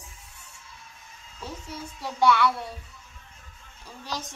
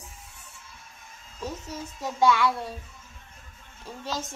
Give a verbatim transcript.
This is the battle, and this